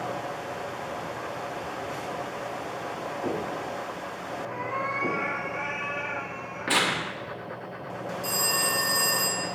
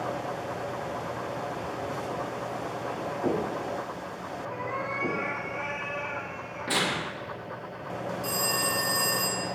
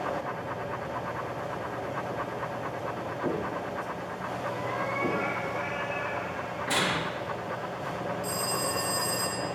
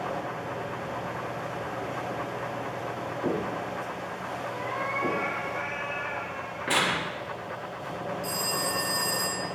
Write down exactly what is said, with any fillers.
(no speech)